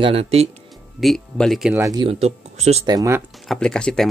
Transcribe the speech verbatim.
tinggal nanti dibalikin lagi untuk khusus tema aplikasi tema